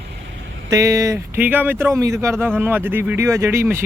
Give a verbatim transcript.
ਤੇ ਠੀਕ ਆ ਮਿੱਤਰੋ, ਉਮੀਦ ਕਰਦਾ ਤੁਹਾਨੂੰ ਅੱਜ ਦੀ ਵੀਡੀਓ ਹੈ ਜਿਹੜੀ